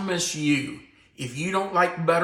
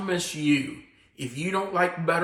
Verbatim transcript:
promise you, if you don't like butter,